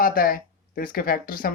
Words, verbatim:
आता है तो इसके फैक्टर्स हम